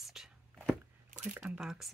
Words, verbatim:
Quick unboxing.